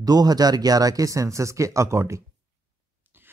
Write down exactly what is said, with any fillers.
दो हज़ार ग्यारह के सेंसस के अकॉर्डिंग।